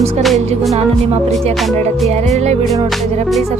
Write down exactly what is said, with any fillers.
ನಮಸ್ಕಾರ ಎಲ್ರಿಗೂ, ನಾನು ನಿಮ್ಮ ಪ್ರೀತಿಯ ಕನ್ನಡತಿ. ಯಾರ್ಯಾರೆಲ್ಲ ವಿಡಿಯೋ ನೋಡ್ತಾ ಇದ್ದೀರಾ ಪ್ಲೀಸ್